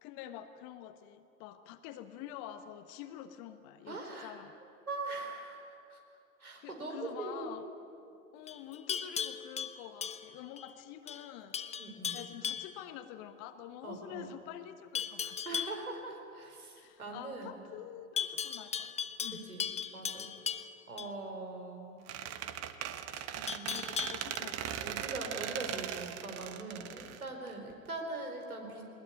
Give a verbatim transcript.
근데 막 그런 거지. 막 밖에서 물려와서 집으로 들어온 거야, 엽기장. 그, 어, 너무 그래서 막 어, 문 두드리고 그럴 것 같아. 뭔가 집은 내가 지금 자취방이라서 그런가? 너무 어, 허술해서 어. 빨리 죽을 것 같아. 나는 아파트는 조금 나을 것 같아. 그치, 맞아. 어... 어디가, 어디가 제일 좋을까? 나는 일단은, 일단은, 일단 비,